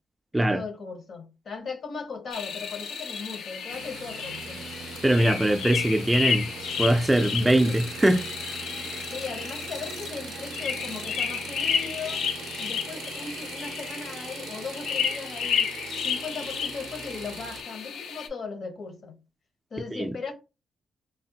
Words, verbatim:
todo Claro. el curso. Está, está como acotado, pero por eso tenés mucho. Después haces otra opción. Pero mira, por el precio que tienen, puedo hacer veinte. Sí, además que a veces el precio es como que está más subido y después un- una semana hay, o dos o tres días hay cincuenta por ciento de descuento y los bajan. ¿Viste? Como todos los de curso. Qué Entonces, si pena. esperas